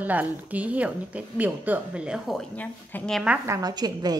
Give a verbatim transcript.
là ký hiệu những cái biểu tượng về lễ hội nhé. Hãy nghe Mark đang nói chuyện về